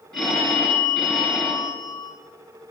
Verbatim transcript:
(no speech)